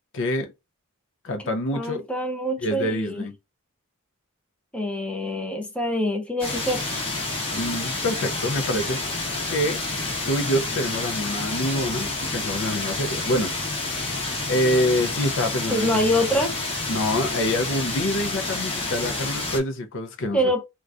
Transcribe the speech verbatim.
que que cantan mucho cantan y mucho es de Disney. y eh, esta de Phineas y Ferb. Mm, perfecto, me parece que tú y yo tenemos la misma neurona y pensamos en la misma serie. Bueno, eh, sí, estaba pensando Pues en no hay eso. otra, No, hay algún Disney saca música, acá no me puedes decir cosas que no son. pero